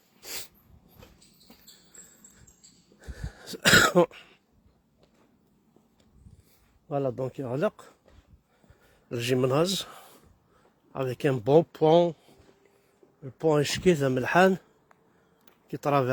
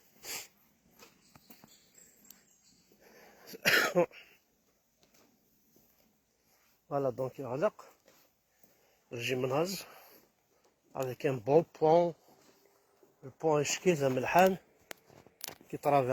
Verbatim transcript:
Voilà, donc il y a le gymnase avec un bon pont, le pont échoué de Melhan qui traverse.